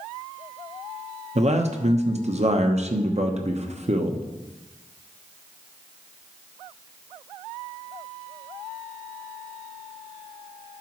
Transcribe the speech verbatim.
The last of Vincent's desires seemed about to be fulfilled.